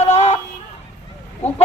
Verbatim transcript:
ఉప